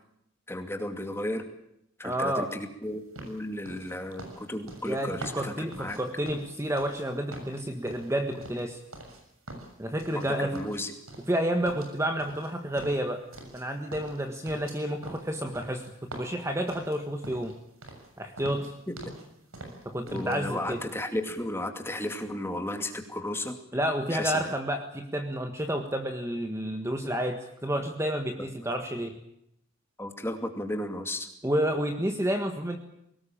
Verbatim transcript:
كان الجدول بيتغير، فانت لازم اه تيجي كل الكتب كل يا انت الكراسيس فكرتني بتاعتك معاك. فكرتني بسيره وحشه، انا بجد كنت ناسي، بجد بجد كنت ناسي. انا فاكر كان برضه كان أنا في... مؤذي. وفي ايام بقى كنت بعمل كنت بعمل حاجه غبيه بقى. كان عندي دايما مدرسين يقول لك ايه، ممكن اخد حصه مكان حصه، كنت بشيل حاجات حتى لو مش موجود في يوم احتياطي، فكنت والله لو متعذب قعدت كده. تحلف له لو قعدت تحلف له انه والله نسيت الكراسة لا وفي مش حاجه ارخم هيصدق. بقى، في كتاب الانشطه وكتاب الدروس العادي، كتاب الانشطه دايما بيتنسي، ما تعرفش ليه. او تلخبط ما بينهم اصلا. و... ويتنسي دايما في